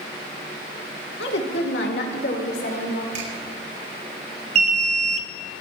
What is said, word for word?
I have a good mind not to go with this anymore.